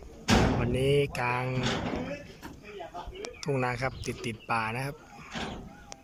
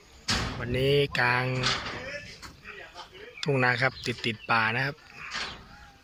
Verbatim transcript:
วันนี้กลางทุ่งนาครับติดติดป่านะครับ